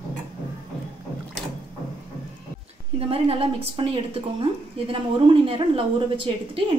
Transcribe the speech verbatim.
இந்த மாதிரி நல்லா மிக்ஸ் பண்ணி எடுத்துக்கோங்க. இது நம்ம ஒரு மணி நேரம் நல்லா ஊற வச்சு எடுத்துட்டு